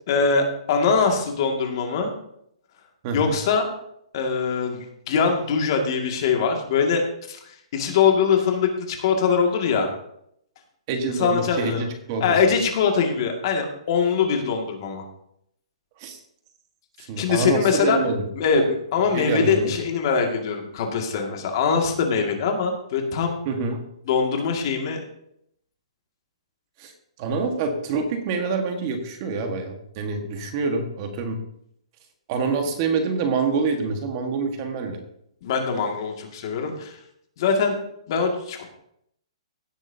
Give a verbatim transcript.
Eee, ananaslı dondurma mı? Hı hı. Yoksa eee Gianduja diye bir şey var. Böyle içi dolgulu fındıklı çikolatalar olur ya. Ece Nasıl donut anlatacağım şey, Ece bilmiyorum. He, çikolatası. Ece çikolata gibi. Aynen onlu bir dondurma ama. Şimdi Şimdi senin ananaslı mesela denemedim. me ama İyi meyveli geldi. şeyini merak ediyorum, kapasiteni mesela. Ananası da meyveli ama böyle Hı tam hı. dondurma şeyi mi? Ananas, ya tropik meyveler bence yakışıyor ya bayağı. Yani düşünüyorum, atıyorum ananaslı yemedim de mangolu yedim mesela. Mango mükemmeldi. Ben de mangolu çok seviyorum. Zaten ben o çiko